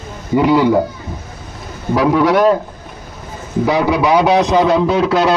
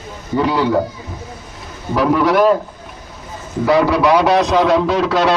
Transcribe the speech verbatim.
ಇರಲಿಲ್ಲ. ಬಂಧುಗಳೇ, ಡಾಕ್ಟರ್ ಬಾಬಾ ಸಾಹೇಬ್ ಅಂಬೇಡ್ಕರ್